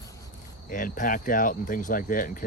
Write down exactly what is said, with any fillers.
and packed out and things like that, and